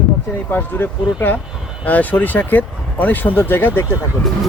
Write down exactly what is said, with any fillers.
পাচ্ছেন এই পাশ জুড়ে পুরোটা সরিষা ক্ষেত, অনেক সুন্দর জায়গা, দেখতে থাকুন।